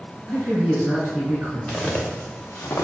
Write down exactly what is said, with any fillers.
I could be as not to be recalled.